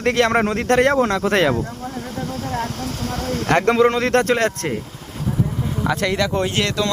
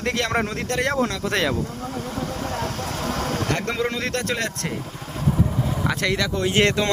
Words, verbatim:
দেখি আমরা নদীর ধারে যাবো না কোথায় যাবো? একদম পুরো নদীর ধারে চলে যাচ্ছে। আচ্ছা এই দেখো, ওই যে তোমার